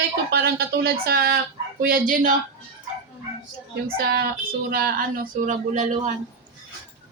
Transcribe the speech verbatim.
Ko parang katulad sa Kuya Jen, no? Yung sa sura, ano, sura Bulaluhan.